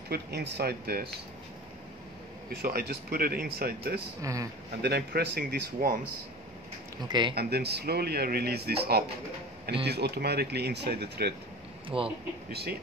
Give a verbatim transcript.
put inside this. So I just put it inside this, mm-hmm. and then I'm pressing this once. Okay. And then slowly I release this up, and mm. it is automatically inside the thread. Wow. You see?